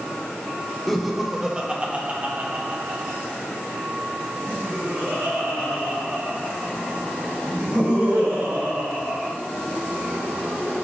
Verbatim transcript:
(no speech)